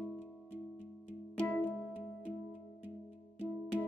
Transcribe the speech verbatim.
(no speech)